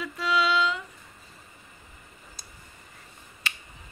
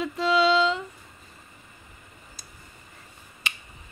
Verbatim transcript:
তো